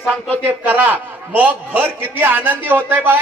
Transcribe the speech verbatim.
सांगतो ते करा, मग घर किती आनंदी होतंय बघा.